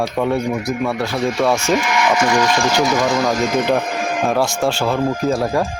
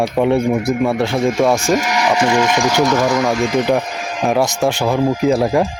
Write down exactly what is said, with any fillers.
College মসজিদ মাদ্রাসা যেহেতু আছে আপনাদের সাথে চলতে পারবো না, যেহেতু এটা রাস্তা শহরমুখী এলাকা।